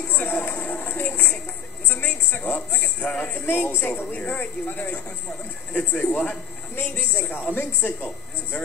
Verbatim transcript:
A mink sickle. It's a mink sickle. Oops. It's a mink sickle. We heard you. We heard you. It's a what? Mink sickle. A mink sickle. It's a very